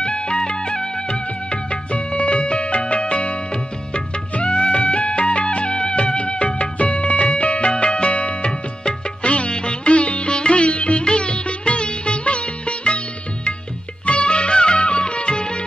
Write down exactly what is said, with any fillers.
(no speech)